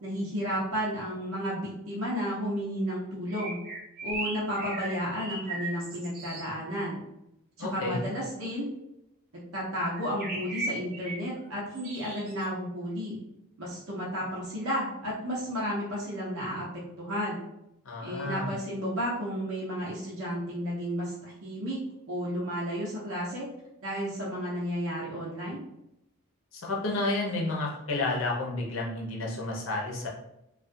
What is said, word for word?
Nahihirapan ang mga biktima na humingi ng tulong o napapabayaan ang kanilang pinagdadaanan. Tsaka Okay. madalas din, nagtatago ang bully sa internet at hindi agad nahuhuli. Mas tumatapang sila at mas marami pa silang naaapektuhan. Eh, Ah, napansin mo ba kung may mga estudyanteng naging mas tahimik o lumalayo sa klase dahil sa mga nangyayari online? sa katunayan may mga kakilala akong biglang hindi na sumasali sa